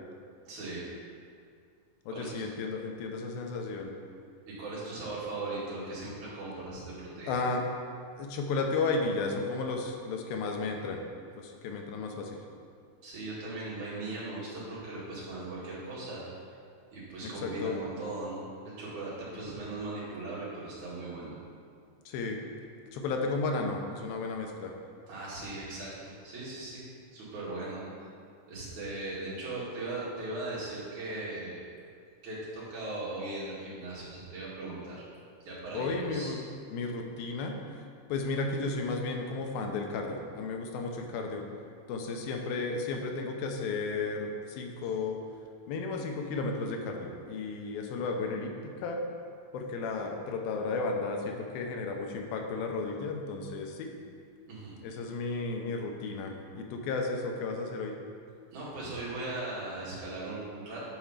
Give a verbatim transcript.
Sí. Oye, sí, entiendo, entiendo esa sensación. ¿Y cuál es tu sabor favorito? Que siempre compras de proteína. Ah, chocolate o vainilla, son como los, los que más me entran, los que me entran más fácil. Sí, yo también vainilla me gusta porque le puedes poner cualquier cosa y pues combina Exacto. con todo, ¿no? El chocolate pues es menos manipulable, pero está muy bueno. Sí. Chocolate con banano, es una buena mezcla. Ah, sí, exacto. Sí, sí, sí. Súper bueno. Este, de hecho, te iba, te iba a decir que, que te toca hoy en el gimnasio, eso te iba a preguntar, ya para Hoy mi, ru- irnos. mi rutina, pues mira que yo soy más bien como fan del cardio. A mí me gusta mucho el cardio. Entonces siempre, siempre tengo que hacer cinco, mínimo cinco kilómetros de cardio. Y eso lo hago en elíptica porque la trotadora de banda siento que genera mucho impacto en la rodilla. Entonces sí, Ujú. esa es mi, mi rutina. ¿Y tú qué haces o qué vas a hacer hoy? No, pues hoy voy a escalar un rato.